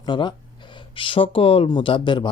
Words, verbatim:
আপনারা সকল মুদাব্বের